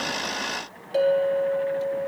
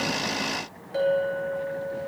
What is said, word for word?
(no speech)